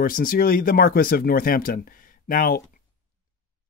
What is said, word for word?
Sincerely, the Marquis of Northampton. Now,